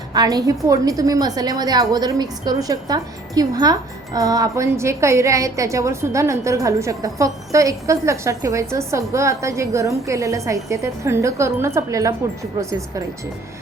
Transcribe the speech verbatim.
आणि ही फोडणी तुम्ही मसाल्यामध्ये अगोदर मिक्स करू शकता किंवा आपण जे कैऱ्या आहेत त्याच्यावर सुद्धा नंतर घालू शकता. फक्त एकच लक्षात ठेवायचं, सगळं आता जे गरम केलेलं साहित्य ते थंड करूनच आपल्याला पुढची प्रोसेस करायची.